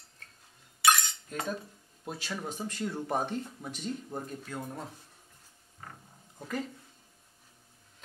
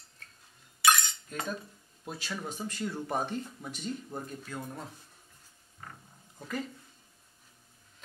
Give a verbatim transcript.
एतत् पुच्छन् वस्त्रं श्री रूपादि मंचरी वर्गेभ्यो नमः। ओके।